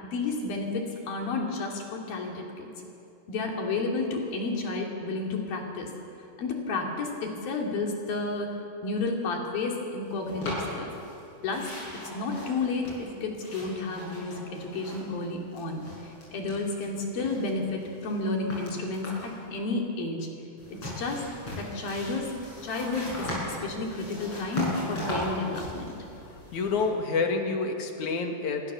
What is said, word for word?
These benefits are not just for talented kids, they are available to any child willing to practice. And the practice itself builds the neural pathways in cognitive skills. Plus, it's not too late if kids don't have music education early on. Adults can still benefit from learning instruments at any age. It's just that childhood, childhood is an especially critical time for brain development. You know, hearing you explain it